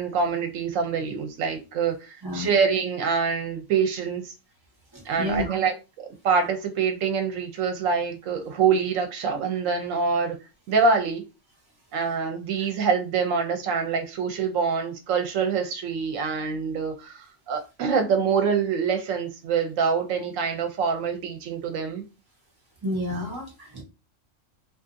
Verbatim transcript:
community some values like uh, Yeah. sharing and patience. And I Yeah. think like participating in rituals like uh, Holi, Raksha Bandhan, or Diwali. And these help them understand like social bonds, cultural history, and uh, uh, the moral lessons without any kind of formal teaching to them. Yeah.